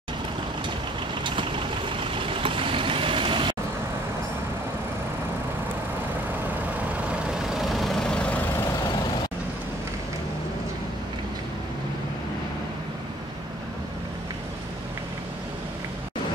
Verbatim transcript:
(no speech)